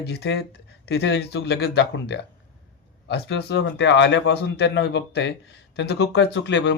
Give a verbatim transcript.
जिथे तिथे त्यांची चूक लगेच दाखवून द्या. अस्पृश्य म्हणते आल्यापासून त्यांना मी बघतंय त्यांचं खूप काय चुकलंय.